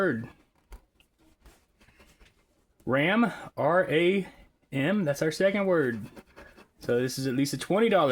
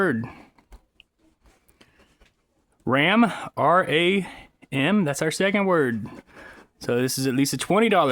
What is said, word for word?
RAM, R A M, that's our second word. So this is at least a twenty dollar